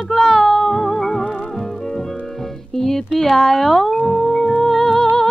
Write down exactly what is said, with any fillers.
glow. Yippee-i-oh.